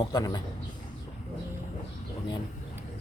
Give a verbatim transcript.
ตอนนั้นไหมตรงนี้